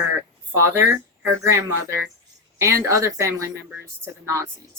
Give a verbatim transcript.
her father, her grandmother, and other family members to the Nazis.